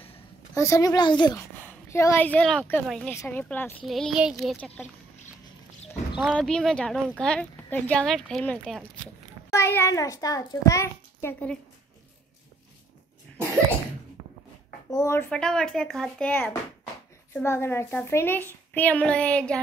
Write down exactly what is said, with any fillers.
Sunny plus दो। चलो guys यार आपके भाई ने सनी प्लस ले लिए, ये चक्कर। और अभी मैं जा रहा हूँ घर, घर जाकर फिर मिलते हैं आपसे। भाई यार नाश्ता आ चुका है, क्या करें और फटाफट से खाते हैं। सुबह का नाश्ता फिनिश, फिर हम लोग